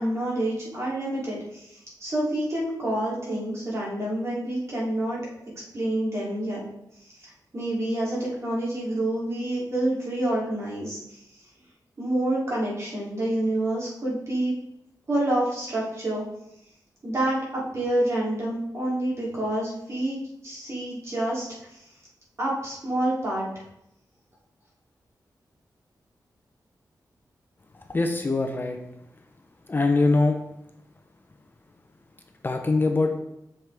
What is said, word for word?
knowledge are limited. So we can call things random when we cannot explain them yet. Maybe as a technology grow, we will reorganize more connection. The universe could be full of structure that appear random only because we see just a small part. Yes, you are right. And you know, talking about